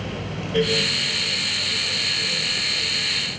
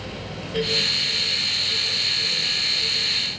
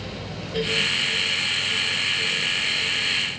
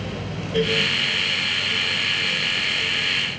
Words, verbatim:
(no speech)